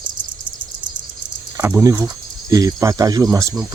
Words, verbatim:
Abonnez-vous et partagez au maximum.